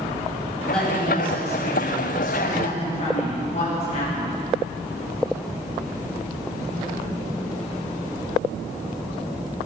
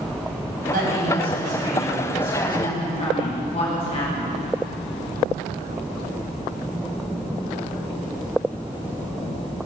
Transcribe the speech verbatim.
letting us distract them from what's happening.